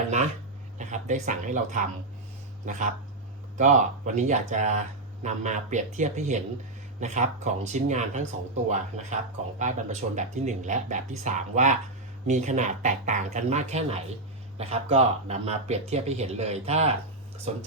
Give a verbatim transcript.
นะนะครับได้สั่งให้เราทำนะครับก็วันนี้อยากจะนำมาเปรียบเทียบให้เห็นนะครับของชิ้นงานทั้งสองตัวนะครับของป้ายบรรพชนแบบที่หนึ่งและแบบที่สามว่ามีขนาดแตกต่างกันมากแค่ไหนนะครับก็นำมาเปรียบเทียบให้เห็นเลยถ้าสนใจ